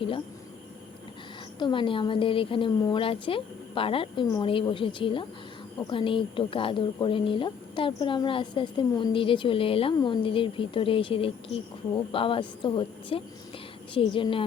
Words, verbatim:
ছিল। তো মানে আমাদের এখানে মোড় আছে পাড়ার, ওই মোড়েই বসেছিল, ওখানে একটুকে আদর করে নিল। তারপর আমরা আস্তে আস্তে মন্দিরে চলে এলাম। মন্দিরের ভিতরে এসে দেখি খুব আওয়াজ তো হচ্ছে, সেই জন্য